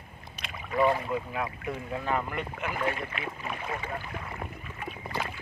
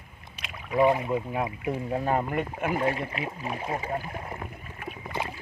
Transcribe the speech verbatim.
ลองเบิกน้ำตื่นกับน้ำลึกอันใดจะคิดดีพวกกัน